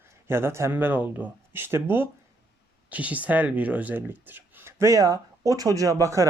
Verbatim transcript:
ya da tembel olduğu. İşte bu kişisel bir özelliktir. Veya o çocuğa bakarak